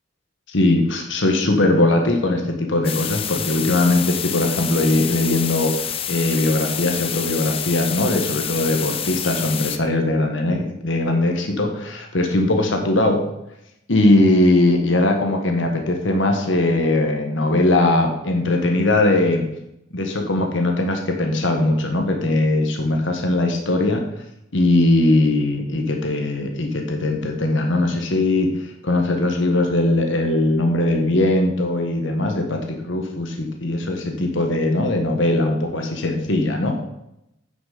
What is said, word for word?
Sí, soy súper volátil con este tipo de cosas porque últimamente estoy, por ejemplo, le- leyendo eh, biografías y autobiografías, ¿no? De, sobre todo de deportistas o empresarios de grande, ne- de grande éxito, pero estoy un poco saturado y, y ahora como que me apetece más eh, novela entretenida de, de eso como que no tengas que pensar mucho, ¿no? Que te sumerjas en la historia y, y que te, y que te, te entretenga, ¿no? No sé si conocer los libros del El nombre del viento y demás de Patrick Rufus y, y eso, ese tipo de, ¿no? de novela un poco así sencilla, ¿no?